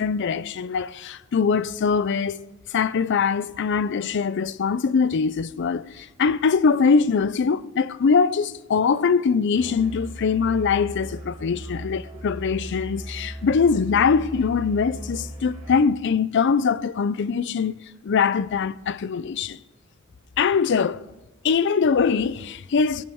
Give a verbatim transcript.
different direction, like towards service, sacrifice, and uh, shared responsibilities as well. And as a professionals, you know, like we are just often conditioned to frame our lives as a professional, like progressions. But his life, you know, invests us to think in terms of the contribution rather than accumulation. And uh, even the way his